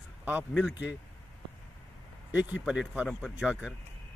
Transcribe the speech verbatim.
आप मिलके एक ही प्लेटफार्म पर जाकर